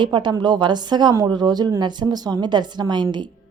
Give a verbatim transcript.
పటంలో వరుసగా మూడు రోజులు నరసింహస్వామి దర్శనమైంది.